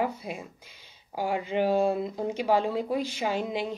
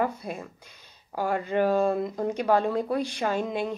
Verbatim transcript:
साफ है और उनके बालों में कोई शाइन नहीं